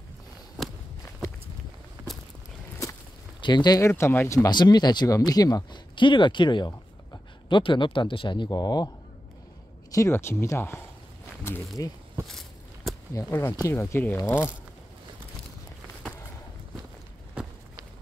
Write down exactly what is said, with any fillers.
굉장히 어렵단 말이지. 맞습니다. 지금 이게 막 길이가 길어요. 높이가 높다는 뜻이 아니고 길이가 깁니다. 이게 올라간 길이가 길어요.